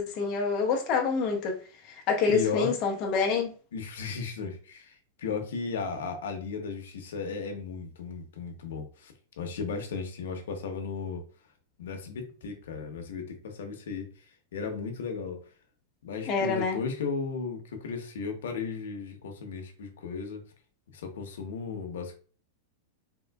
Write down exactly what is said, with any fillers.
assim, eu, eu gostava muito. Aqueles Pior, Flintstones também. pior que a, a, a Liga da Justiça é, é muito, muito, muito bom. Eu achei bastante, sim. Eu acho que passava no, no S B T, cara. No S B T que passava isso aí. E era muito legal. Mas, tipo, Era, né? depois que eu, que eu cresci, eu parei de, de consumir esse tipo de coisa. E só consumo